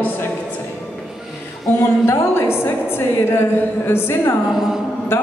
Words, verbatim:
sekcija. Un Dālija sekcija ir zināma